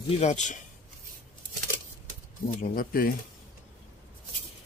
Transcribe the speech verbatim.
Widać może lepiej.